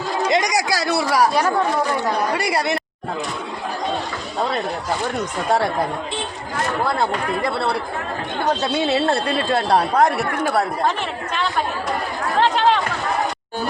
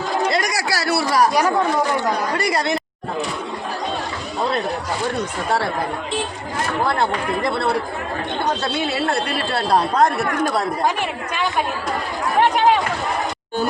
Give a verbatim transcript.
எடுக்கக்கா நூறுரூவா எனக்கு ஒரு நூறுரூவா பிடிங்க வேணும் அவரும் எடுக்கக்கா ஒரு நிமிஷம் தரக்காங்க ஓனா போட்டு இதே போல ஒரு இது போட்ட மீன் என்ன தின்னுட்டு வேண்டாம் பாருங்க தின்னு பாருங்க